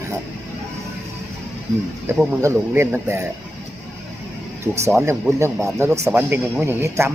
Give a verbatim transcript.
ครับอืมแต่พวกมึงก็หลงเล่นตั้งแต่ถูกสอนเรื่องบุญเรื่องบาปนรกสวรรค์เป็นอย่างนู้นอย่างนี้จำ